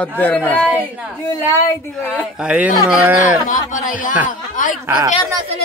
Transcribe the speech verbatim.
July, di ba? Ayun mo eh. Ay,